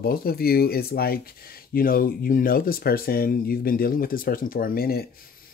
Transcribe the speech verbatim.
Both of you is like, you know, you know this person, you've been dealing with this person for a minute,